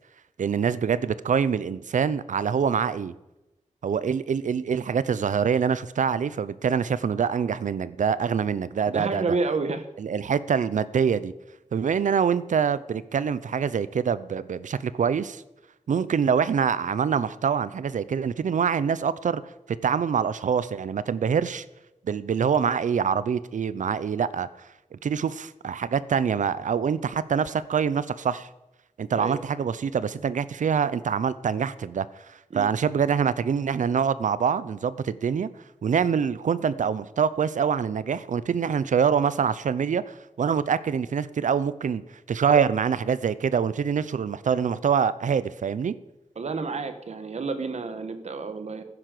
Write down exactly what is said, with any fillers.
لان الناس بجد بتقيم الانسان على هو معاه ايه، هو ايه ال- ايه ال- ايه ال- إيه الحاجات الظاهريه اللي انا شفتها عليه، فبالتالي انا شايف انه ده انجح منك، ده اغنى منك، ده دي ده حاجه ده ده غبيه قوي يعني. ال- الحته الماديه دي. فبما ان انا وانت بنتكلم في حاجه زي كده ب- ب- بشكل كويس، ممكن لو احنا عملنا محتوى عن حاجه زي كده نبتدي نوعي الناس اكتر في التعامل مع الاشخاص. يعني ما تنبهرش بال- باللي هو معاه ايه، عربيه ايه، معاه ايه، لا، ابتدي شوف حاجات تانية. ما او انت حتى نفسك قيم نفسك صح. انت لو عملت ايوه. حاجه بسيطه بس انت نجحت فيها، انت عملت نجحت في ده. فانا مم. شايف بجد احنا محتاجين ان احنا نقعد مع بعض نظبط الدنيا، ونعمل كونتنت او محتوى كويس قوي عن النجاح، ونبتدي ان احنا نشيره مثلا على السوشيال ميديا. وانا متاكد ان في ناس كتير قوي ممكن تشير معانا حاجات زي كده، ونبتدي ننشر المحتوى لانه محتوى هادف، فاهمني؟ والله انا معاك يعني، يلا بينا نبدا بقى والله.